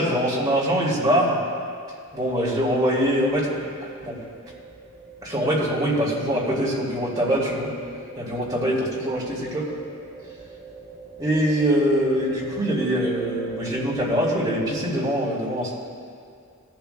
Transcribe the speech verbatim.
Dans son argent, il se barre. Bon, bah, je l'ai renvoyé. En fait, bon, je l'ai renvoyé parce qu'en gros, il passe toujours à côté, c'est au bureau de tabac, tu vois. Il y a un bureau de tabac, il passe toujours acheter ses clopes. Et euh, du coup, il y avait, euh, je l'ai vu aux caméras, tu vois, il avait pissé devant, devant l'enceinte.